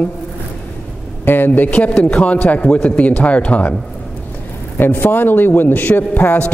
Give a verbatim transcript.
and they kept in contact with it the entire time. And finally, when the ship passed